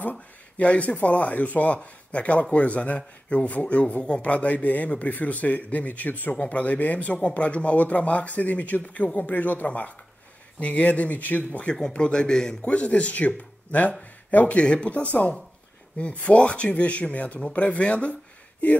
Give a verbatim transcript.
e aí você fala, ah, eu só... É aquela coisa, né? Eu vou, eu vou comprar da I B M, eu prefiro ser demitido se eu comprar da I B M, se eu comprar de uma outra marca, ser demitido porque eu comprei de outra marca. Ninguém é demitido porque comprou da I B M. Coisas desse tipo, né? É o quê? Reputação. Um forte investimento no pré-venda e